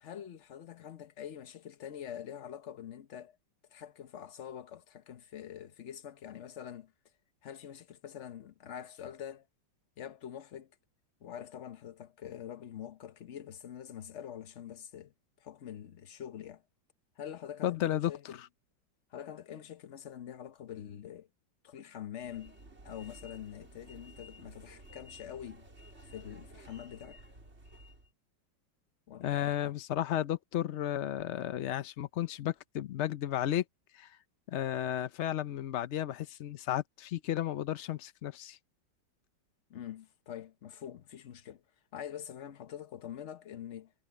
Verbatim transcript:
هل حضرتك عندك أي مشاكل تانية ليها علاقة بإن أنت تتحكم في أعصابك أو تتحكم في في جسمك؟ يعني مثلا هل في مشاكل مثلا؟ أنا عارف السؤال ده يبدو محرج، وعارف طبعا إن حضرتك راجل موقر كبير، بس أنا لازم أسأله علشان بس بحكم الشغل يعني. هل حضرتك عندك اتفضل أي يا مشاكل؟ دكتور. حضرتك عندك أي مشاكل مثلا ليها علاقة بال دخول الحمام، أو مثلا ابتديت إن أنت ما تتحكمش قوي في ال- في الحمام بتاعك، آه ولا؟ بصراحة يا دكتور، آه يعني عشان ما كنتش بكتب بكذب عليك. آه فعلا من بعديها بحس ان ساعات في كده ما بقدرش امسك نفسي. امم طيب، مفهوم، مفيش مشكلة. عايز بس افهم حضرتك واطمنك ان